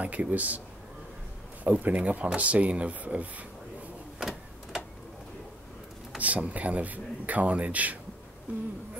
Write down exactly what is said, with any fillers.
Like it was opening up on a scene of, of some kind of carnage, mm.